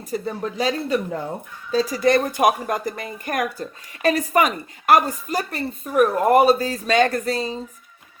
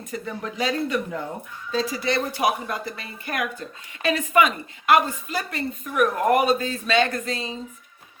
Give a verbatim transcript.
to them, but letting them know that today we're talking about the main character. And it's funny, I was flipping through all of these magazines